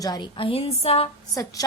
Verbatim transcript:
जारी। अहिंसा, सच्चाई